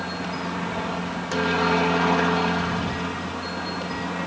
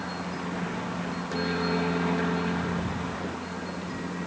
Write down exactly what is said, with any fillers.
(no speech)